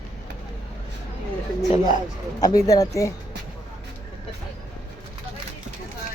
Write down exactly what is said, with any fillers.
चला अभी इधर आते हैं।